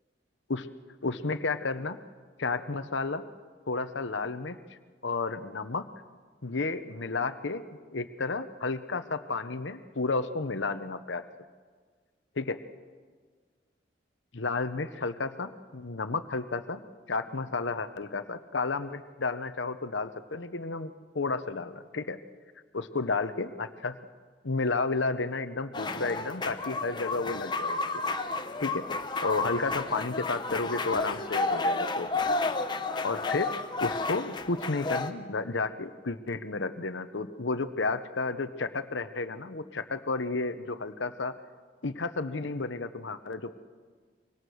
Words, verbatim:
उस उसमें क्या करना, चाट मसाला, थोड़ा सा लाल मिर्च और नमक, ये मिला के एक तरह हल्का सा पानी में पूरा उसको मिला देना प्याज से। ठीक है। लाल मिर्च हल्का सा, नमक हल्का सा, चाट मसाला हल्का सा, काला मिर्च डालना चाहो तो डाल सकते हो लेकिन एकदम थोड़ा सा डालना। ठीक है। उसको डाल के अच्छा से मिला विला देना एकदम पूरा एकदम, ताकि हर जगह वो लग जाए उसके। ठीक है। और हल्का सा पानी के साथ करोगे तो आराम से हो जाएगा तो। और फिर उसको कुछ नहीं करना, जाके प्लेट में रख देना। तो वो जो प्याज का जो चटक रहेगा ना, वो चटक और ये जो हल्का सा तीखा सब्जी नहीं बनेगा तुम्हारा, जो